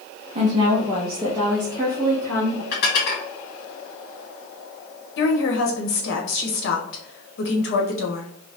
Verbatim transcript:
And now it was that Dolly's carefully come... Hearing her husband's steps, she stopped, looking toward the door.